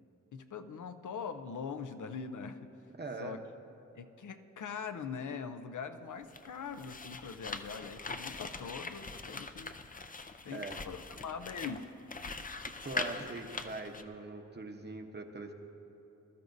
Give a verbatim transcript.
E tipo, eu não tô longe dali, né? Só que É, é que é caro, né? É um dos lugares mais caros, assim, pra viajar. E aí você junta todos, tem que, tem que se é. programar bem. Tu acha que vai num tourzinho pra, pela